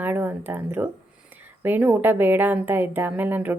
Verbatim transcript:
ಮಾಡು ಅಂತ ಅಂದರು. ವೇಣು ಊಟ ಬೇಡ ಅಂತ ಇದ್ದ. ಆಮೇಲೆ ನಾನು ರೊಟ್ಟಿ